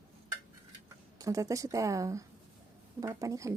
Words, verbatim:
आता तसे त्या बापाने खाल्ली.